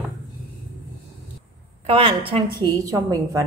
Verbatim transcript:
Các bạn trang trí cho mình vào